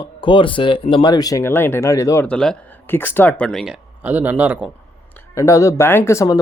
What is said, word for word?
Course இந்த மாதிரி விஷயங்கள்லாம் இன்றைய நாள் ஏதோ இடத்துல கிக் ஸ்டார்ட் பண்ணுவீங்க, அது நல்லாயிருக்கும். ரெண்டாவது பேங்க்கு சம்மந்த